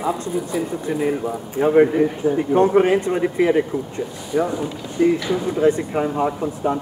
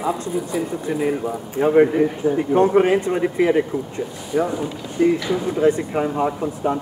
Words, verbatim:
Absolut sensationell war. Ja, weil die, die Konkurrenz war die Pferdekutsche. Ja, und die fünfunddreißig Kilometer pro Stunde konstant